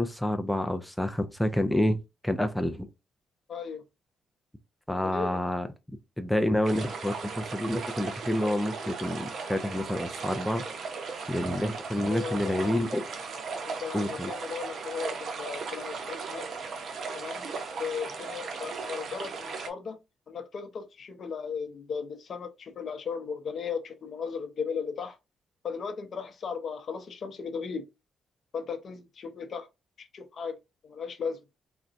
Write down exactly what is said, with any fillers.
الساعة أربعة أو الساعة خمسة كان إيه كان قفل. ايوه. طيب. فاتضايقنا أوي إن إحنا فوتنا الفرصة دي، إن إحنا كنا فاكرين إن هو ممكن يكون فاتح مثلا على الساعة أربعة، لأن إحنا كنا كنا نايمين. قول طيب. ربنا يعينك والله يا عبد الله، ربنا يشفيك. تمام. بس الدنيا حذرك من الحوار ده، انك تغطس تشوف الع- ال- السمك، تشوف الاعشاب المرجانيه، وتشوف المناظر الجميله اللي تحت. فدلوقتي انت رايح الساعه أربعة، خلاص الشمس بتغيب، فانت هتنزل تشوف ايه تحت؟ مش هتشوف حاجه وملهاش لازمه.